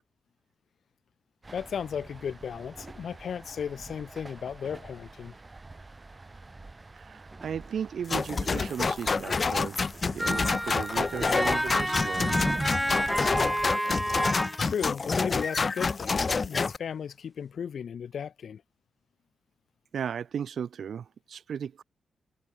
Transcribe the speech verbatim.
That sounds like a good balance. My parents say the same thing about their parenting. I think if education system worked, the only kilometer around the world. True, but maybe that's a good thing. It means families keep improving and adapting. Yeah, I think so too. It's pretty